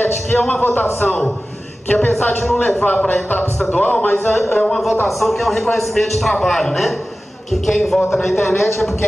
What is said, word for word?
que é uma votação que, apesar de não levar para a etapa estadual, mas é uma votação que é um reconhecimento de trabalho, né? Que quem vota na internet é porque